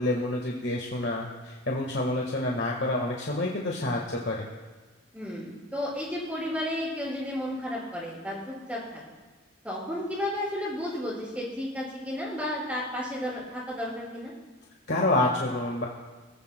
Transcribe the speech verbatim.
মনোযোগ দিয়ে শোনা এবং সমালোচনা না করা অনেক সময় কিন্তু সাহায্য করে। হুম। তো এই যে পরিবারে কেউ যদি মন খারাপ করে বা চুপচাপ থাকে, তখন কিভাবে আসলে বুঝবো যে সে ঠিক আছে কিনা বা তার পাশে দর থাকা দরকার কিনা? কারো আচরণ বা